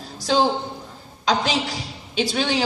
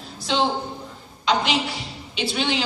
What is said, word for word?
So I think it's really